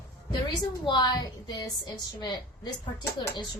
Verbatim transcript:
The reason why this instrument, this particular instrument